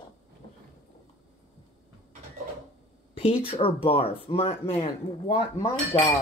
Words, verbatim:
Peach or barf? My man, what? My God.